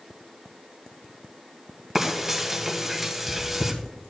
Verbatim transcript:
(no speech)